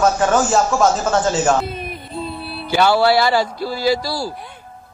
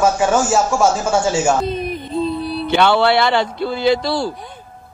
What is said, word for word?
बात कर रहा हूँ, ये आपको बाद में पता चलेगा। क्या हुआ यार, हंस क्यों रही है तू?